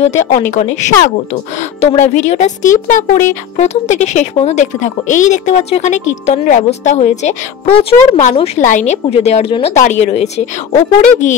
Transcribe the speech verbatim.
ভিডিওতে অনেক অনেক স্বাগত। তোমরা ভিডিওটা স্কিপ না করে প্রথম থেকে শেষ পর্যন্ত দেখতে থাকো। এই দেখতে পাচ্ছ এখানে কীর্তনের ব্যবস্থা হয়েছে, প্রচুর মানুষ লাইনে পুজো দেওয়ার জন্য দাঁড়িয়ে রয়েছে। ওপরে গিয়ে